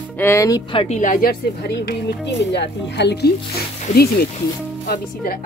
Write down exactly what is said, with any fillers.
यानी फर्टिलाइजर से भरी हुई मिट्टी मिल जाती है, हल्की रिच मिट्टी। अब इसी तरह